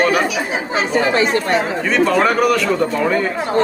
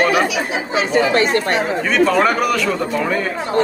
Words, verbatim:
पैसे पाहिजे. किती पाहुण्याकरता शो होता पाहुणे